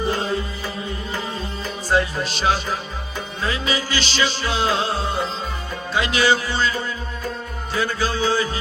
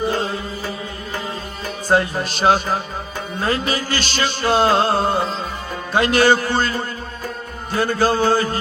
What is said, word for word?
Sayışak neyni işıka kane kul den gavahi